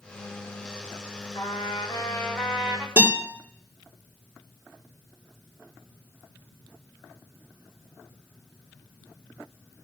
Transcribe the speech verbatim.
(no speech)